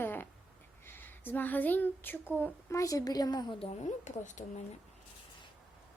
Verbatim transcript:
з магазинчику майже біля мого дому. Ну, просто в мене